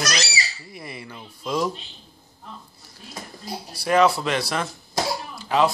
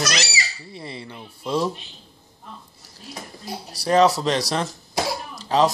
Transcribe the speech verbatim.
He ain't no fool. Say alphabet, son. Alphabet.